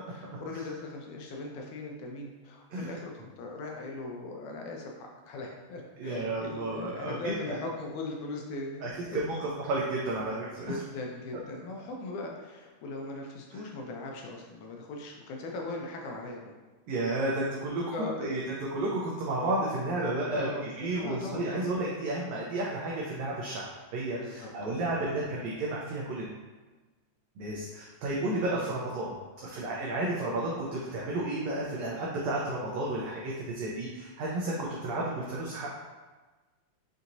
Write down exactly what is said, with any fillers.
والراجل ده في الآخر يقول طب أنت فين، أنت مين؟ وفي الآخر تقوم رايح قايل له أنا آسف حقك عليّا يا ال الله! أكيد هنعمل الحكم وخُد الفلوس تاني. أكيد كان موقف محرج جدًا على فكرة. جدًا، جدًا. ما هو حكم بقى، ولو ما نفذتوش ما بالعبش أصلًا، ما بادخلش، وكان ساعتها أبويا اللي حكم عليّا كمان. ياه! ده أنتم كلكم آه. ده أنتم كلكم كنتم مع بعض في اللعبة بقى آه، كبير آه طبعًا. وصغير، عايز أقول لك دي أهم دي أحلى حاجة في اللعب الشعبية بالضبط، أو اللعب اللي كان بيتجمّع فيها كل الناس. طيب قُل لي بقى في رمضان، في الع العادي في رمضان كنتم بتعملوا إيه بقى في الألعاب بتاعة رمضان والحاجات اللي زي دي؟ هل مثلًا كنتم بتلعبوا بالفانوس حَب